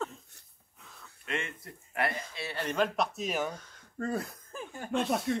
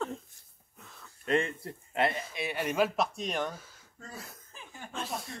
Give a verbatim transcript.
Et, elle est mal partie, hein. Non, parce que